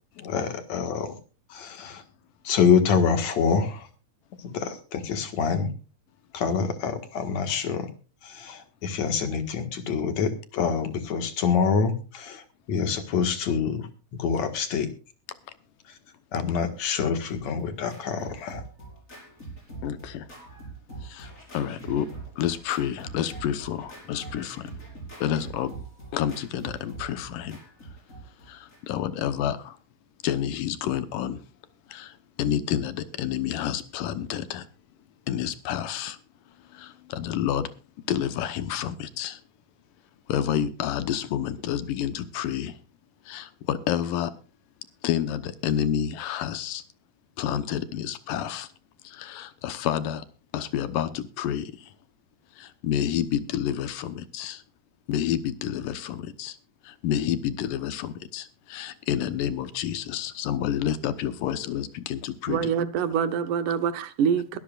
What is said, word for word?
uh, uh, Toyota RAV four. That I think it's wine color. I, I'm not sure if it has anything to do with it, uh, because tomorrow we are supposed to go upstate. I'm not sure if we're going with that car or not. Okay. All right. Well, let's pray. Let's pray for. Let's pray for him. Let us all come together and pray for him. That whatever journey he's going on, anything that the enemy has planted in his path, that the Lord deliver him from it. Wherever you are this moment, let's begin to pray. Whatever thing that the enemy has planted in his path, the Father, as we are about to pray, may he be delivered from it. May he be delivered from it. May he be delivered from it. In the name of Jesus. Somebody lift up your voice and let's begin to pray.